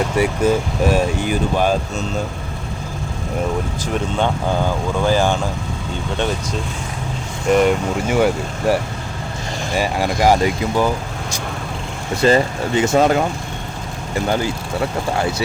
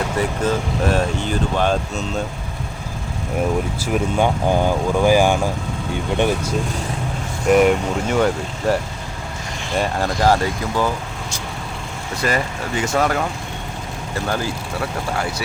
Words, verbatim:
ഭാഗത്തേക്ക് ഈ ഒരു ഭാഗത്ത് നിന്ന് ഒലിച്ചു വരുന്ന ഉറവയാണ് ഇവിടെ വെച്ച് മുറിഞ്ഞു പോയത് അല്ലേ. അങ്ങനെയൊക്കെ ആലോചിക്കുമ്പോൾ പക്ഷേ വികസനം നടക്കണം, എന്നാലും ഇത്രയൊക്കെ താഴ്ച